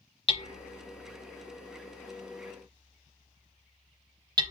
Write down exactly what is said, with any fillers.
(no speech)